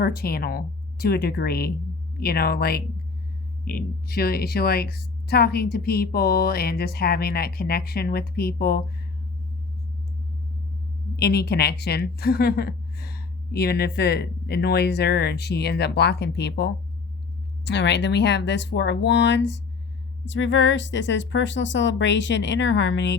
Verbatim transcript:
her channel to a degree. You know, like, she, she likes talking to people and just having that connection with people. Any connection. Even if it annoys her and she ends up blocking people. Alright, then we have this Four of Wands. It's reversed. It says personal celebration, inner harmony,